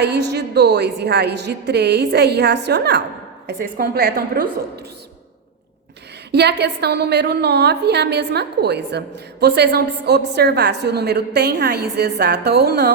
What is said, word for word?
Raiz de dois e raiz de três é irracional. Aí vocês completam para os outros. E a questão número nove é a mesma coisa. Vocês vão observar se o número tem raiz exata ou não.